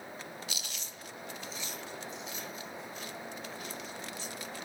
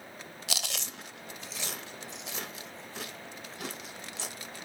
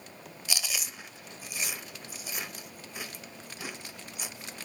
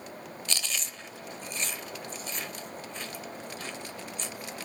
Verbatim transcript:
(no speech)